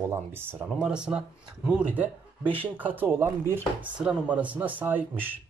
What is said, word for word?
olan bir sıra numarasına, Nuri de beşin katı olan bir sıra numarasına sahipmiş.